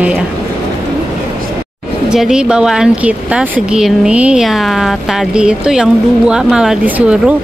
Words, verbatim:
ya. Jadi bawaan kita segini ya, tadi itu yang dua malah disuruh